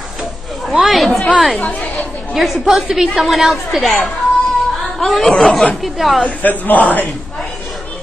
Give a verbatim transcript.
Why? It's fun. You're supposed to be someone else today. Oh, let me see Chicken Dogs. That's mine.